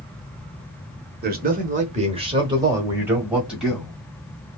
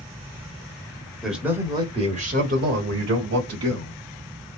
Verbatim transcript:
There's nothing like being shoved along when you don't want to go.